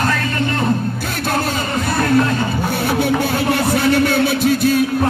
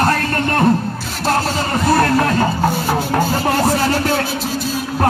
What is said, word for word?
illallah Muhammadur Rasulullah